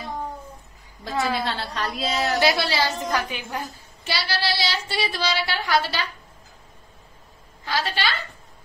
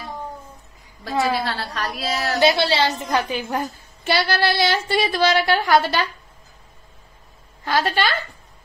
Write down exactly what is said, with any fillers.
बच्चे ने खाना खा लिया है। देखो लिहाज दिखाते एक बार, क्या करना है लिहाज, तो ये दोबारा कर, हाथ हटा, हाथ हटा।